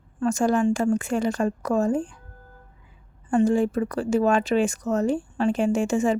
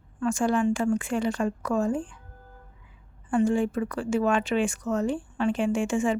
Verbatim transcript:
మసాలా అంతా మిక్సీలో కలుపుకోవాలి. అందులో ఇప్పుడు కొద్ది వాటర్ వేసుకోవాలి. మనకి ఎంతైతే సరిపో